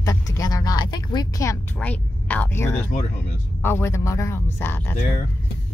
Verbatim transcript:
stuck together or not. I think we've camped right out here. Where this motorhome is. Or where the motorhome's at. That's there. Where,